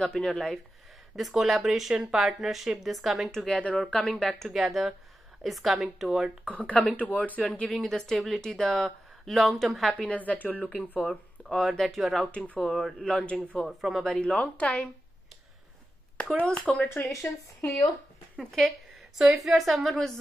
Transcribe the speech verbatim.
up in your life. This collaboration, partnership, this coming together or coming back together is coming toward coming towards you and giving you the stability, the long-term happiness that you're looking for, or that you are routing for, longing for from a very long time. Kudos, congratulations, Leo. Okay, so if you are someone who is